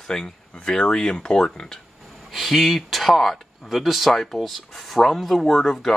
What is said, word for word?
thing very important. He taught the disciples from the Word of God